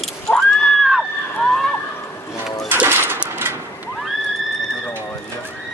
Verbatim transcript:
Rồi.